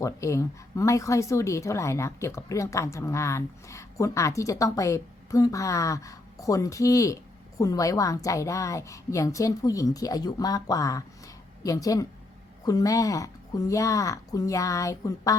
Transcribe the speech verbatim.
ปลดเองไม่ค่อยสู้ดีเท่าไหร่นะเกี่ยวกับเรื่องการทำงานคุณอาจที่จะต้องไปพึ่งพาคนที่คุณไว้วางใจได้อย่างเช่นผู้หญิงที่อายุมากกว่าอย่างเช่นคุณแม่คุณย่าคุณยายคุณป้า